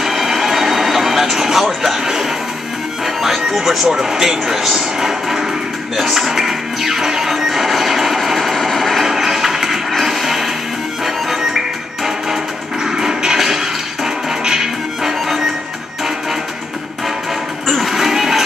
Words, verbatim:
Got my magical powers back. My uber sort of dangerousness.